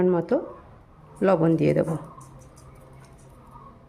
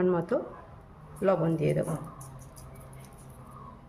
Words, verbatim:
মতো লবণ দিয়ে দেব।